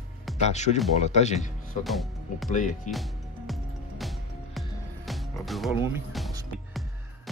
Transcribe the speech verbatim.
Tá show de bola, tá, gente? Só dar um play aqui. Abre o volume.